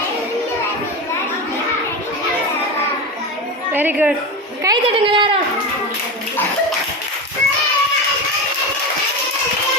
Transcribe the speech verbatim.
Very good. கை தட்டுங்க எல்லாரும்.